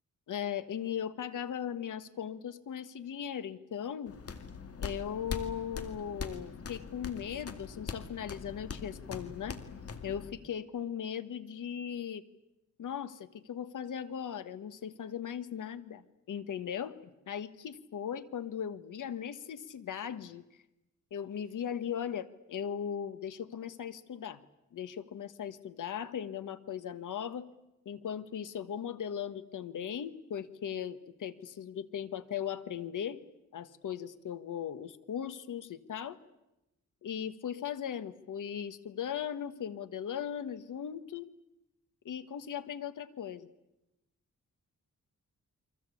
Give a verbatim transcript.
É, e eu pagava minhas contas com esse dinheiro. Então, eu fiquei com medo, assim, só finalizando, eu te respondo, né? Eu fiquei com medo de, nossa, o que que eu vou fazer agora? Eu não sei fazer mais nada, entendeu? Aí que foi quando eu vi a necessidade, eu me vi ali, olha, eu deixa eu começar a estudar, deixa eu começar a estudar, aprender uma coisa nova. Enquanto isso, eu vou modelando também, porque eu te- preciso do tempo até eu aprender as coisas que eu vou, os cursos e tal. E fui fazendo, fui estudando, fui modelando junto e consegui aprender outra coisa.